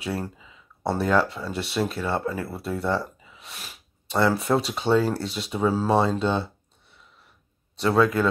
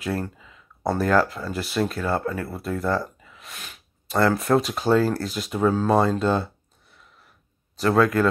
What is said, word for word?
Gene on the app and just sync it up, and it will do that. Um, filter clean is just a reminder. It's a regular